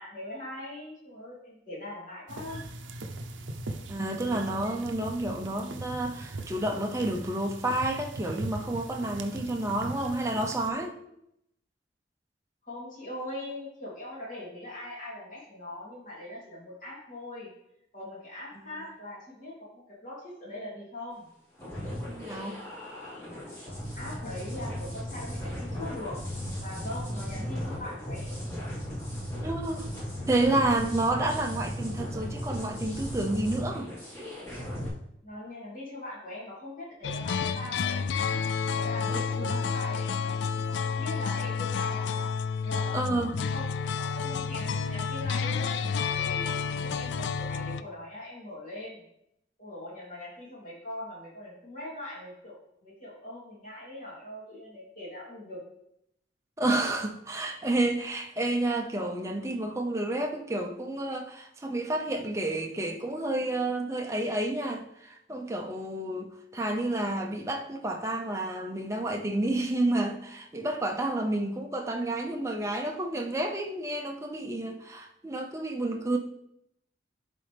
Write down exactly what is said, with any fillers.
Bạn thấy hay, trời ơi, em kể ra là ngại quá. À, tức là nó nó kiểu nó, nó chủ động nó thay đổi profile các kiểu nhưng mà không có con nào nhắn tin cho nó đúng không? Hay là nó xóa ấy? Không chị ơi, kiểu em ơi, nó để mấy cái ai ai là match của nó, nhưng mà đấy là chỉ là một app thôi. Còn một cái app khác là chị biết có một cái plot twist ở đây là gì không? Nào. App đấy là một con trai không nhắn tin trước được. Và vâng, nó nhắn tin cho bạn của em. Thế là nó đã là ngoại tình thật rồi chứ còn ngoại tình tư tưởng gì nữa. Nó nhắn tin cho bạn của em, nó không biết đấy là bạn trai của em nhá. Nghĩa là lúc vừa bạn trai ấy biết là em yêu nhau mà, nhưng mà nó Ờ. không không nó không nhắn nhắn tin lại luôn. Thì lúc em mở cái máy tính của nó nhá, em mở lên, ôi dồi ôi, nhắn nó nhắn tin xong mấy con mà mấy con đấy không rep lại, mới kiểu mới kiểu ơ mình ngại ấy nhở, em ơi tự nhiên đấy kể ra cũng được. ê, ê nha, kiểu nhắn tin mà không được rep ấy, kiểu cũng ờ, xong mới phát hiện kể kể cũng hơi ờ, hơi ấy ấy nha. Không kiểu thà như là bị bắt quả tang là mình đang ngoại tình đi nhưng mà bị bắt quả tang là mình cũng có tán gái nhưng mà gái nó không thèm rep ấy, nghe nó cứ bị nó cứ bị buồn cười.